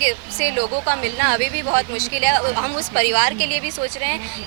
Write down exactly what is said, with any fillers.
से लोगों का मिलना अभी भी बहुत मुश्किल है। हम उस परिवार के लिए भी सोच रहे हैं